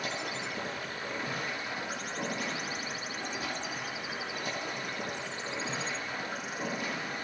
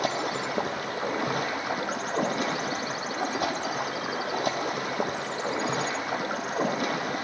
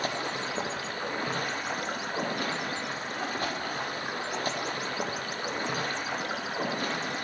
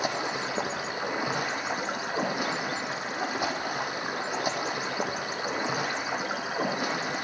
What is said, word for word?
(no speech)